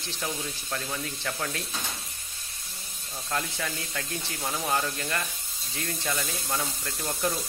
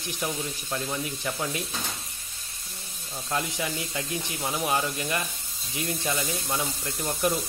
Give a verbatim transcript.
Stove గురించి పది మందికి చెప్పండి. కాలుష్యాన్ని తగ్గించి మనము ఆరోగ్యంగా జీవించాలని మనం ప్రతి ఒక్కరూ